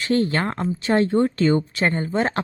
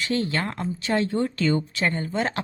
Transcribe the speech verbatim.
या आमच्या यूट्यूब चॅनलवर